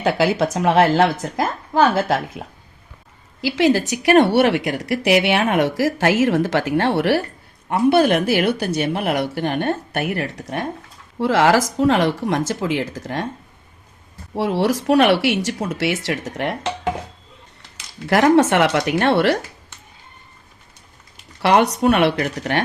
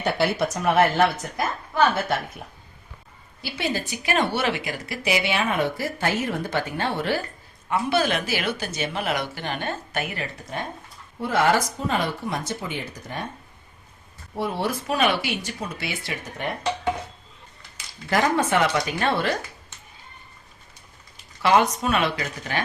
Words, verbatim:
தக்காளி பச்சை மிளகாய் எல்லாம் வச்சிருக்கேன், வாங்க தாளிக்கலாம். இப்போ இந்த சிக்கனை ஊற வைக்கிறதுக்கு தேவையான அளவுக்கு தயிர் வந்து பார்த்தீங்கன்னா ஒரு ஐம்பதுலேருந்து எழுபத்தஞ்சு எம்எல் அளவுக்கு நான் தயிர் எடுத்துக்கிறேன். ஒரு அரை ஸ்பூன் அளவுக்கு மஞ்சள் பொடி எடுத்துக்கிறேன். ஒரு ஒரு ஸ்பூன் அளவுக்கு இஞ்சி பூண்டு பேஸ்ட் எடுத்துக்கிறேன். கரம் மசாலா பார்த்தீங்கன்னா ஒரு கால் ஸ்பூன் அளவுக்கு எடுத்துக்கிறேன்.